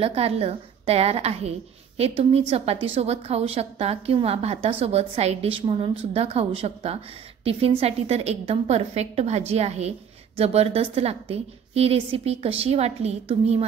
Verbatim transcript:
कारलं तयार आहे। हे तुम्ही चपातीसोबत खाऊ शकता किंवा भातासोबत साइड डिश म्हणून सुद्धा खाऊ शकता। टिफिनसाठी तर एकदम परफेक्ट भाजी आहे, जबरदस्त लागते। ही रेसिपी कशी वाटली तुम्ही